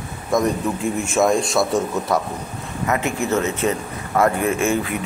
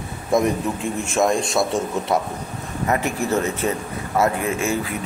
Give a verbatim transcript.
তবে দুটি বিষয়ে সতর্ক থাকুন। হ্যাঁ, ঠিকই ধরেছেন। আজকে এই ভিডিও